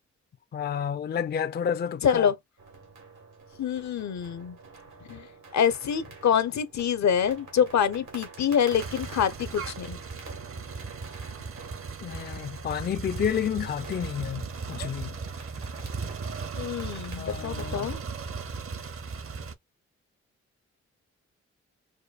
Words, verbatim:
हाँ, वो लग गया थोड़ा सा तुक्का। चलो। हम्म। ऐसी कौन सी चीज है जो पानी पीती है लेकिन खाती कुछ नहीं? हम्म, पानी पीती है लेकिन खाती नहीं है कुछ भी। हम्म, बताओ बताओ। हाँ,